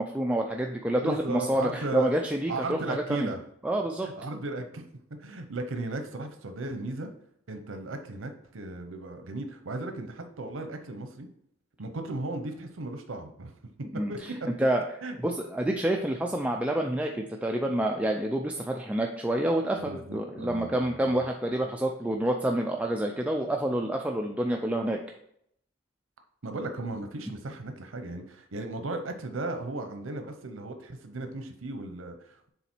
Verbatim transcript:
مفرومه والحاجات دي كلها تروح بالظبط، للمصانع، لو ما عارفه جاتش ليك هتروح عرض لحاجات تانيه. الاكيله. اه بالظبط. عرض الاكل. لكن هناك صراحه في السعوديه الميزه، انت الاكل هناك آه، بيبقى جميل. وعايز اقول لك انت حتى والله الاكل المصري من كتر ما هو نضيف تحسه ملوش طعم. مم. انت بص اديك شايف اللي حصل مع بلبن هناك، انت تقريبا ما يعني يا دوب لسه فاتح هناك شويه واتقفل. بالظبط لما اه. كام كام واحد تقريبا حصلت له ان هو اتسمم او حاجه زي كده، وقفلوا قفلوا الدنيا كلها هناك. ما بقول لك هما ما فيش مساحه هناك لحاجه يعني. يعني موضوع الاكل ده هو عندنا بس اللي هو تحس الدنيا تمشي فيه،